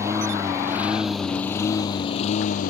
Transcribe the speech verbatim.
(no speech)